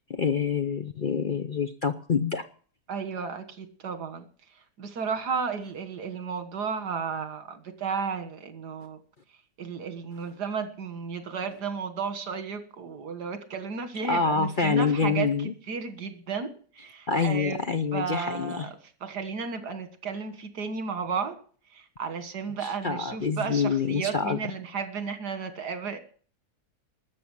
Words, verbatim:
آآ ل للتوقيت ده. أيوه أكيد طبعًا. بصراحة ال ال الموضوع بتاع إنه ال ال إنه الزمن يتغيّر ده موضوع شيّق، ولو اتكلّمنا فيه هيبقى آه نفسنا فعلًا في حاجات جميل. كتير جدًا. أيوه، آآ ف أيوه دي حقيقة. فخلّينا نبقى نتكلّم فيه تاني مع بعض، علشان إن بقى شاء نشوف بقى بإذن الله، إن الشخصيات شاء مين الله. اللي نحب إن إحنا نتقابل